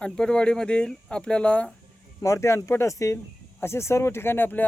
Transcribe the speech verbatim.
अनपटवाडीमधील आपल्याला मारुती अनपट असतील असे सर्व ठिकाणी आपल्या